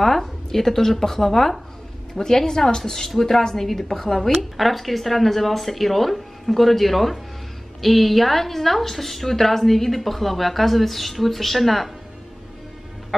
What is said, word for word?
А, и это тоже пахлава. Вот я не знала, что существуют разные виды пахлавы. Арабский ресторан назывался Ирон, в городе Ирон. И я не знала, что существуют разные виды пахлавы. Оказывается, существуют совершенно